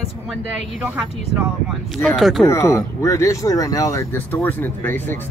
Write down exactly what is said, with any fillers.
One day, you don't have to use it all at once. Yeah, okay, cool, we're, uh, cool. We're additionally right now, like the store's in its basics.